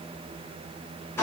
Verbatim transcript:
(no speech)